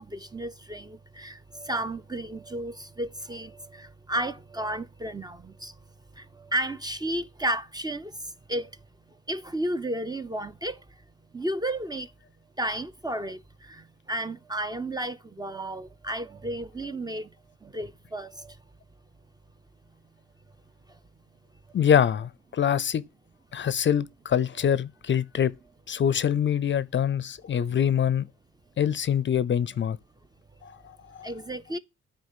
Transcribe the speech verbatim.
business drink, some green juice with seeds I can't pronounce. And she captions it, if you really want it, you will make time for it. And I am like, wow, I bravely made breakfast. Yeah, classic hustle culture, guilt trip. Social media turns everyone else into a benchmark. Exactly.